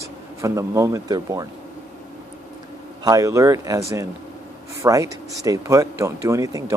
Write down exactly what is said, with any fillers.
from the moment they're born. High alert as in fright, stay put, don't do anything, don't